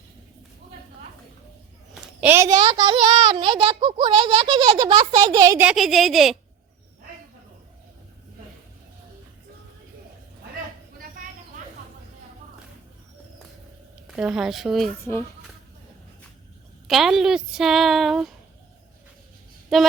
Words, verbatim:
এই দেখ আরিয়ান, এই দেখ কুকুর, এই দেখ, এই যে বাচ্চা, এই যে এই দেখ, এই যে এই যে তো হ্যাঁ শুয়েছি। কালু ছাও।